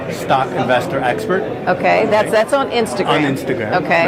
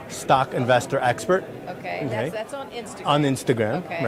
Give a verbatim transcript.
Stock Investor Expert. Okay, that's right? that's on Instagram. On Instagram. Okay.